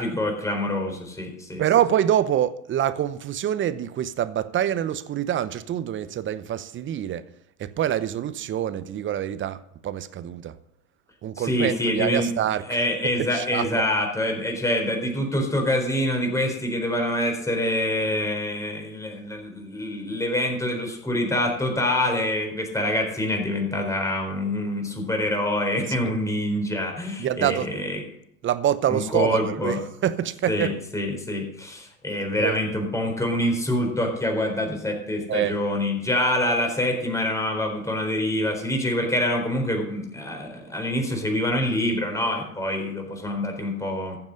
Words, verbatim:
È clamoroso, sì, sì. Però sì, poi dopo la confusione di questa battaglia nell'oscurità a un certo punto mi è iniziata a infastidire e poi la risoluzione, ti dico la verità, un po' mi è scaduta. Un colpetto sì, sì, di Arya Stark. È, esa esatto, è, è, cioè di tutto sto casino di questi che dovevano essere l'evento dell'oscurità totale, questa ragazzina è diventata un, un supereroe, sì, un ninja. Gli ha dato e, la botta allo stomaco. Cioè... Sì, sì, sì. È veramente un po' un, un insulto a chi ha guardato sette stagioni. Eh. Già la, la settima aveva avuto una deriva, si dice che perché erano comunque... all'inizio seguivano il libro, no? E poi dopo sono andati un po'